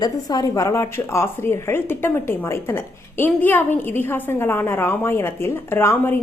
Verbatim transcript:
இடதுசாரி வரலாற்று ஆசிரியர்கள் திட்டமிட்டே மறைத்தனர். இந்தியாவின் இதிகாசங்களான ராமாயணத்தில் ராமரின்